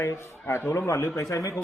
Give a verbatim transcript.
ถูกลมหลอดหรือไปใช้ไม่ครบ